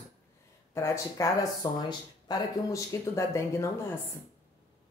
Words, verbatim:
Praticar ações para que o mosquito da dengue não nasça.